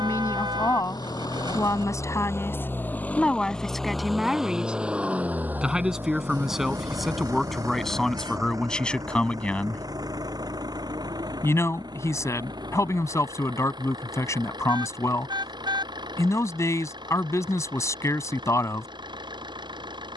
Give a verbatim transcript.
meaning of all. One must harness. My wife is getting married. To hide his fear from himself, he set to work to write sonnets for her when she should come again. You know, he said, helping himself to a dark blue confection that promised well, in those days, our business was scarcely thought of.